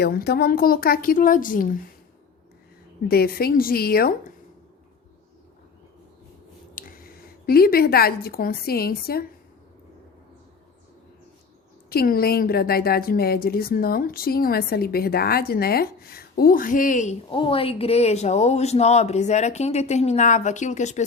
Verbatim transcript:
Então, vamos colocar aqui do ladinho. Defendiam liberdade de consciência. Quem lembra da Idade Média, eles não tinham essa liberdade, né? O rei, ou a igreja, ou os nobres, era quem determinava aquilo que as pessoas